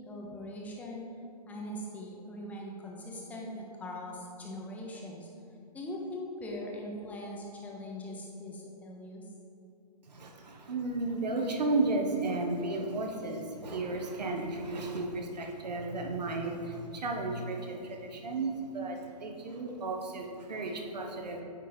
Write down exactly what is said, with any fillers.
cooperation, honesty remain consistent across generations. Do you think peer influence challenges these values? Mm, both challenges and reinforces. Peers can introduce new perspectives that might challenge rigid traditions, but they do also encourage positive